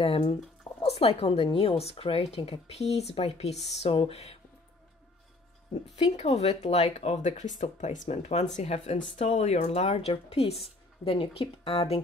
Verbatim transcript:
um, almost like on the needles, creating a piece by piece. So think of it like of the crystal placement. Once you have installed your larger piece, then you keep adding